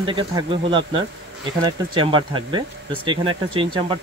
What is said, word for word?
থেকে থাকবে হলো আপনার এখানে একটা চেম্বার থাকবে, জাস্ট এখানে একটা চেইন চেম্বার